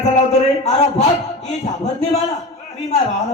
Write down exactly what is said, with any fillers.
लावतो रे. अरे बघ ही झाबत नाही मला मी माझ्या भावाला